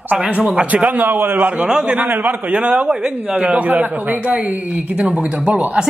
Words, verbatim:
achicando agua del barco, sí, ¿no? Tienen el barco lleno de agua y venga. Que cojan las cobicas y, y quiten un poquito el polvo. Así